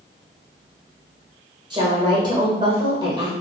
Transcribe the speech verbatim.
Shall I ride to Old Buffalo and act